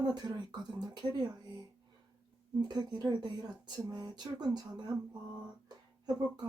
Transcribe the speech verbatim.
하나 들어있거든요, 캐리어에. 뭉태기를 내일 아침에 출근 전에 한번 해볼까